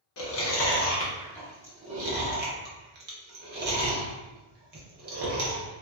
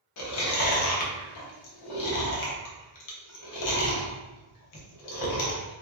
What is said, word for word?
(no speech)